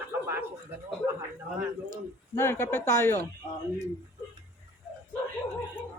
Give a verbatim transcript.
Nakapasok gano'n, mahal naman. Nay, kape tayo.